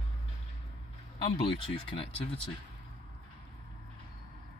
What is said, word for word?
and Bluetooth connectivity.